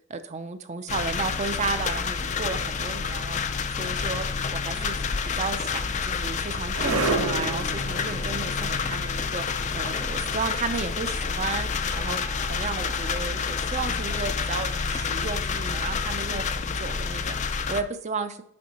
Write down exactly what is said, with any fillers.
呃，从从校园到婚纱吧，然后已经过了很多年了，所以说我还是比较想就是非常郑重啊，然后非常认真的送给他们一个，呃，我希望他们也会喜欢，然后同样我觉得我希望是一个比较实用，就是能让他们用很久的那种，我也不希望是